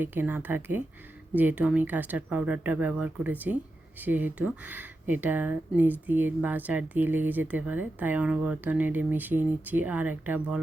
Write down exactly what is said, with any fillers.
কেনা থাকে, যেহেতু আমি কাস্টার্ড পাউডারটা ব্যবহার করেছি সেহেতু এটা নিচ দিয়ে বা চার দিয়ে লেগে যেতে পারে, তাই অনবরত নেড়ে মিশিয়ে নিচ্ছি। আর একটা বল